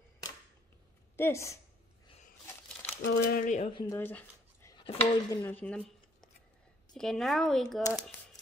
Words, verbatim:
This. Oh, we already opened those. I've already been opening them. Okay, now we got